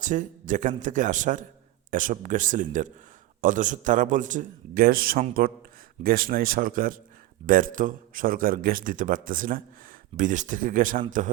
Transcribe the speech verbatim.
আসছে যেখান থেকে আসার এসব গ্যাস সিলিন্ডার, অথচ তারা বলছে গ্যাস সংকট, গ্যাস নাই, সরকার ব্যর্থ, সরকার গ্যাস দিতে পারতেছে না, বিদেশ থেকে গ্যাস আনতে হয়।